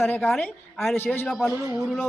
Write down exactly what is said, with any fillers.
సరే కానీ ఆయన చేసిన పనులు ఊరిలో